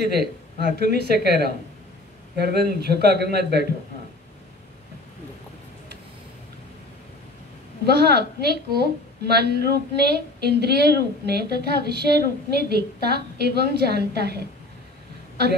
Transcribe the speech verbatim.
सीधे, हाँ तुम्ही से कह रहा हूँ, गर्दन झुका के मत बैठो। हाँ। वह अपने को मन रूप में, इंद्रिय रूप में तथा विषय रूप में देखता एवं जानता है।